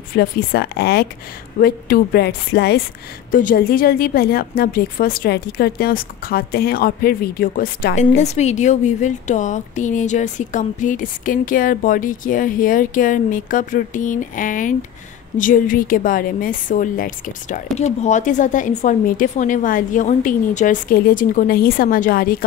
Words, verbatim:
Fluffy सा egg with to bread slice. तो जल्दी जल्दी पहले अपना ब्रेकफास्ट रेडी करते हैं, उसको खाते हैं और फिर वीडियो को start. In this video we will talk teenagers की complete skin care, body care, hair care, makeup routine and jewellery के बारे में। So let's get start. Video बहुत ही ज़्यादा इंफॉर्मेटिव होने वाली है उन टीनेजर्स के लिए जिनको नहीं समझ आ रही